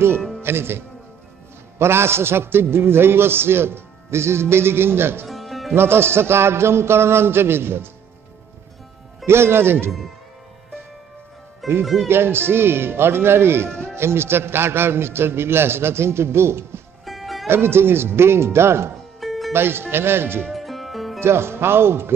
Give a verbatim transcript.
do anything. Parasya Shakti Vividhaivasya. This is Vedic Injunction. Natasya Karyam Karanancha Vidyat. He has nothing to do. If we can see ordinary, Mister Tata, Mister Birla has nothing to do. Everything is being done by his energy. So how